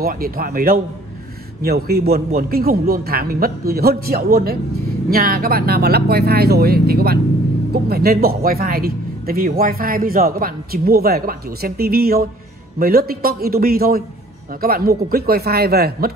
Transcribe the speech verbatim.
gọi điện thoại mấy đâu, nhiều khi buồn buồn kinh khủng luôn, tháng mình mất hơn triệu luôn đấy. Nhà các bạn nào mà lắp wifi rồi ấy, thì các bạn cũng phải nên bỏ wifi đi. Tại vì wifi bây giờ các bạn chỉ mua về các bạn chỉ xem tivi thôi, mới lướt TikTok, YouTube thôi. Các bạn mua cục kích wifi về mất